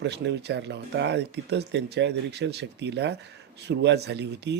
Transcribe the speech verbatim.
प्रश्न विचारला होता आणि तिथंच त्यांच्या निरीक्षण शक्तीला सुरुवात झाली होती.